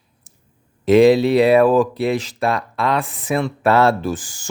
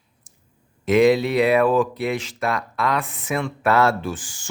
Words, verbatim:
Ele é o que está assentado